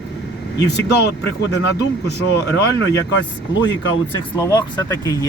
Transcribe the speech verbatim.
І завжди от приходить на думку, що реально якась логіка у цих словах все-таки є.